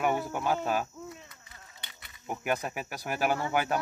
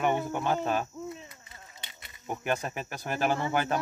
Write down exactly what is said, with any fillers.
ela usa para matar, porque a serpente peçonhenta ela não vai estar